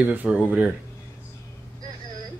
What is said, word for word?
Save it for over there. Mm-mm.